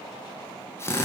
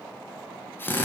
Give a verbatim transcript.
(no speech)